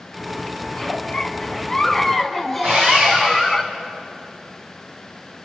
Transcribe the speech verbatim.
(no speech)